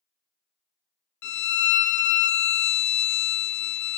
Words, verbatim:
(no speech)